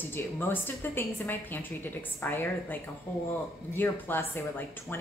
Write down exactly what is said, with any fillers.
to do. Most of the things in my pantry did expire like a whole year plus. They were like twenty